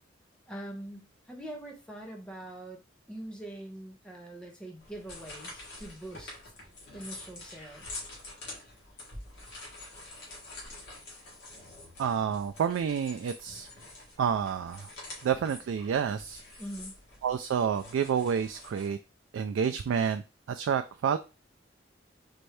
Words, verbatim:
Um, have you ever thought about using, uh, let's say, giveaways to boost initial sales? Uh, for me, it's uh, definitely yes. Mm-hmm. Also, giveaways create engagement, attract val-